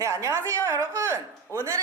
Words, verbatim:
네, 안녕하세요 여러분. 오늘은